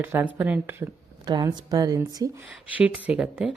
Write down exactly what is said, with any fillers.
Transparent transparency sheet ಸಿಗುತ್ತೆ.